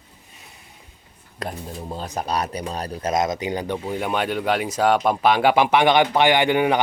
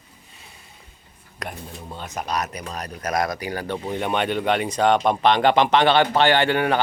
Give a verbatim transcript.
Ganda ng mga sakate mga idol. Kararating lang daw po nila mga idol galing sa Pampanga. Pampanga kayo pa kayo idol na naka